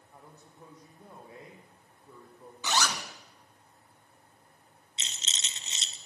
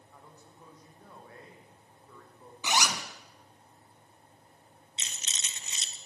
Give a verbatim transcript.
I don't suppose you know, eh? Very close.